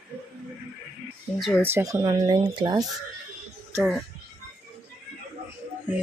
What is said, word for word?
চলছে এখন online class. তো